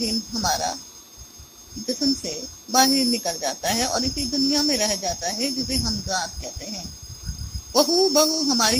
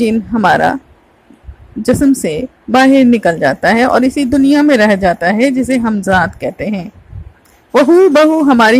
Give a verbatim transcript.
Gene हमारा जिस्म से बाहर निकल जाता है और इसी दुनिया में रह जाता है जिसे हम ज़ात कहते हैं। वहू बहू हमारी